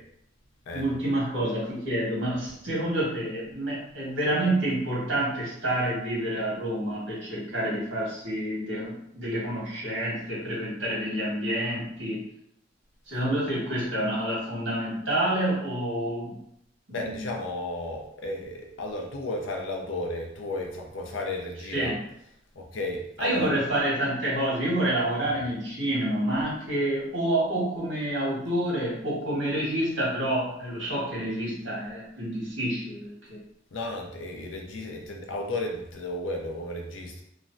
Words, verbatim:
Eh, Ultima cosa ti chiedo, ma secondo te me- è veramente importante stare e vivere a Roma per cercare di farsi de- delle conoscenze, frequentare degli ambienti? Secondo te questa è una cosa fondamentale o... Beh, diciamo, eh, allora tu vuoi fare l'autore, tu vuoi, fa- vuoi fare regia, Sì. ok? Ah, io Allora, vorrei fare tante cose, io vorrei lavorare nel cinema, ma anche o, o come autore o come regista, però eh, lo so che regista è più difficile perché... no, no, te- il regista, intende- autore intendevo quello come regista.